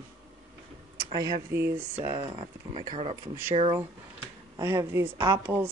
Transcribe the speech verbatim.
I have these, uh, I have to put my card up from Cheryl. I have these apples